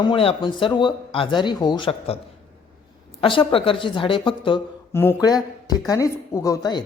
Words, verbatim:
त्यामुळे आपण सर्व आजारी होऊ शकतात. अशा प्रकारची झाडे फक्त मोकळ्या ठिकाणीच उगवता येतात.